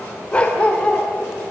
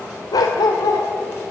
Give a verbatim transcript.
(no speech)